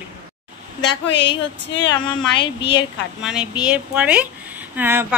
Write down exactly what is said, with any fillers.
দেখো এই হচ্ছে আমার মায়ের বিয়ের খাট, মানে বিয়ের পরে